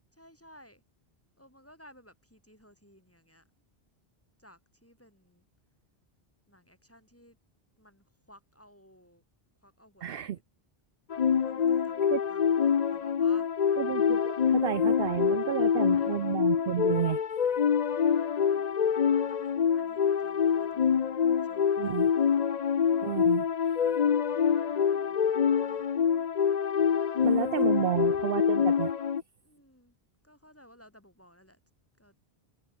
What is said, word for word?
ใช่ใช่เออมันก็กลายเป็นแบบ พี จี สิบสาม อย่างเงี้ยจากที่เป็นหนังแอคชั่นที่มันควักเอาควักเอาหัวใจเข้าใจเข้าใจมันก็แล้วแต่มุมมองคนดูไงมันแล้วแต่มุมมองเพราะว่าเจนแบบเนี้ยก็เข้าใจว่าแล้วแต่มุมมองนั่นแหละก็